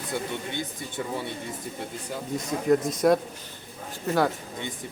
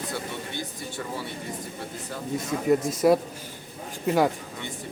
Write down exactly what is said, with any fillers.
Це до двісті, червоний двісті п'ятдесят. двісті п'ятдесят. Шпинат. двісті